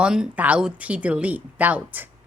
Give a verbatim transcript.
undoubtedly doubt